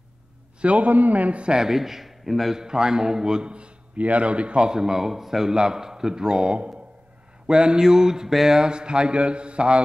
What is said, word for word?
Sylvan meant savage in those primal woods Piero di Cosimo so loved to draw, where nudes, bears, tigers, sows,